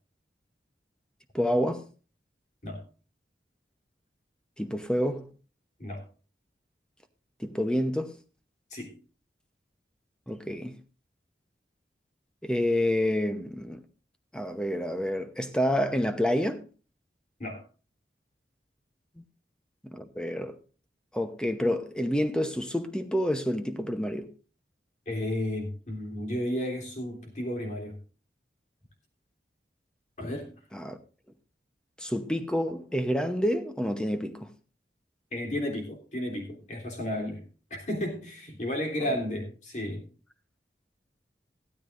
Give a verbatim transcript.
¿Tipo agua? No, ¿Tipo fuego? no, ¿Tipo viento? sí, Ok. Eh, a ver, a ver. ¿Está en la playa? no, A ver. Ok, pero ¿el viento es su subtipo o es el tipo primario? Eh, mm, yo diría que es su tipo primario. A ver. Ah, ¿su pico es grande o no tiene pico? Eh, tiene pico, tiene pico, es razonable. Igual es Oh, grande, sí.